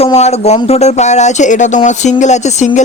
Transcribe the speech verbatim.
তোমার গমঠোঁটের পায়রা আছে, এটা তোমার সিঙ্গেল আছে, সিঙ্গেল